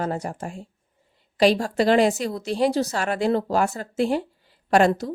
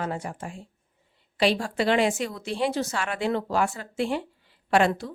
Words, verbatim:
माना जाता है। कई भक्तगण ऐसे होते हैं जो सारा दिन उपवास रखते हैं, परंतु